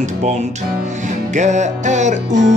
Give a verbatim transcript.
Bond G R U